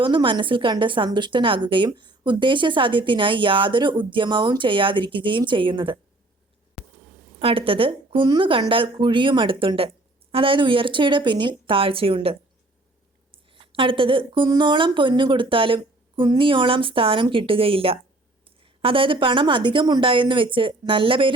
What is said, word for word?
ഓരോന്ന് മനസ്സിൽ കണ്ട് സന്തുഷ്ടനാകുകയും ഉദ്ദേശസാധ്യത്തിനായി യാതൊരു ഉദ്യമവും ചെയ്യാതിരിക്കുകയും ചെയ്യുന്നത്. അടുത്തത്, കുന്നു കണ്ടാൽ കുഴിയും അടുത്തുണ്ട്. അതായത് ഉയർച്ചയുടെ പിന്നിൽ താഴ്ചയുണ്ട്. അടുത്തത്, കുന്നോളം പൊന്നു കൊടുത്താലും കുന്നിയോളം സ്ഥാനം കിട്ടുകയില്ല. അതായത് പണം അധികം ഉണ്ടായെന്ന് വെച്ച് നല്ല പേര്